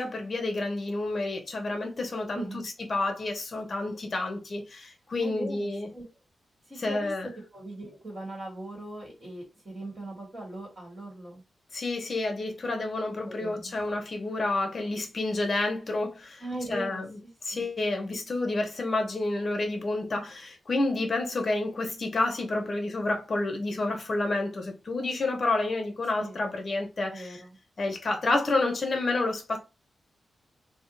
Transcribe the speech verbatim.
per via dei grandi numeri, cioè veramente sono tanto Mh. stipati e sono tanti, tanti. È Quindi verissimo. Sì, sì, ho visto se tipo video in cui vanno a lavoro e si riempiono proprio all'o all'orlo. Sì, sì, addirittura devono proprio c'è una figura che li spinge dentro. Ah, è Cioè vero, sì, sì. sì, ho visto diverse immagini nelle ore di punta. Quindi penso che in questi casi proprio di sovrappol di sovraffollamento, se tu dici una parola e io ne dico Sì, un'altra, praticamente vero. è il ca tra l'altro non c'è nemmeno lo spa